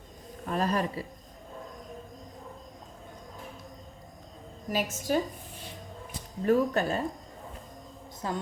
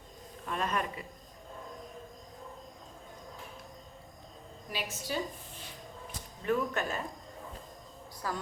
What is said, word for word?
அழகாக இருக்குது. Next blue colour, செம்ம